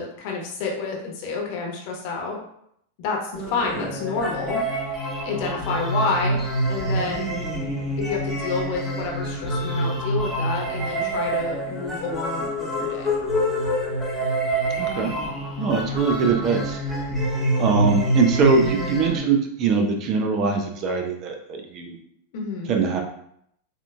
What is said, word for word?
kind of sit with and say, okay, I'm stressed out. That's fine. That's normal. Identify why. And then if you have to deal with whatever's stressing you out, deal with that. And then try to move along with your day. Okay. Oh, that's really good advice. Um, and so you, you mentioned, you know, the generalized anxiety that, that you mm-hmm. tend to have.